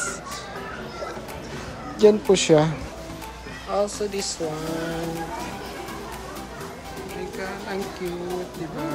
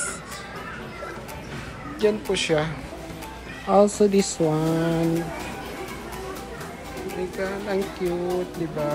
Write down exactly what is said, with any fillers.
Yan po siya. Also this one. Oh my God, ang cute, diba?